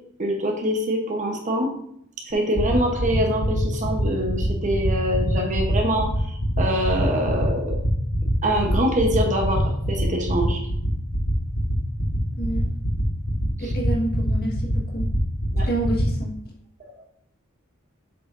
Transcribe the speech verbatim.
je dois te laisser pour l'instant. Ça a été vraiment très enrichissant. De, j'étais, euh, j'avais vraiment euh, un grand plaisir d'avoir fait cet échange. Mmh. Et également pour moi, merci beaucoup. C'était enrichissant.